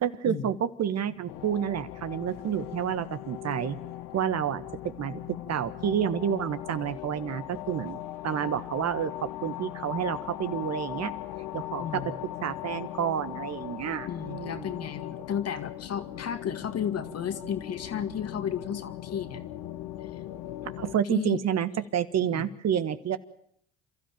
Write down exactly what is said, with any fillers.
ก็คือทรงก็คุยง่ายทั้งคู่นั่นแหละคราวนี้มันก็ขึ้นอยู่แค่ว่าเราตัดสินใจว่าเราอ่ะจะตึกใหม่หรือตึกเก่าพี่ก็ยังไม่ได้วางมัดจำอะไรเขาไว้นะก็คือเหมือนประมาณบอกเขาว่าเออขอบคุณที่เขาให้เราเข้าไปดูอะไรอย่างเงี้ยเดี๋ยวขอกลับไปปรึกษาแฟนก่อนอะไรอย่างเงี้ยแล้วเป็นไงตั้งแต่แบบเข้าถ้าเกิดเข้าไปดูแบบ first impression ที่เข้าไปดูทั้งสองที่เนี่ย first จริงๆใช่ไหมจากใจจริงนะคือยังไงพี่ก็